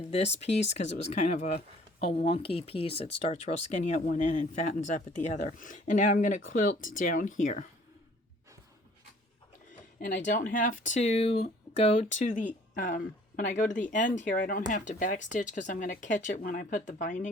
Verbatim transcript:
this piece because it was kind of a, a wonky piece. It starts real skinny at one end and fattens up at the other. And now I'm going to quilt down here. And I don't have to go to the, um, when I go to the end here, I don't have to backstitch because I'm going to catch it when I put the binding